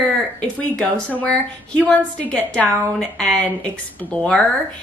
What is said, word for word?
if we go somewhere, he wants to get down and explore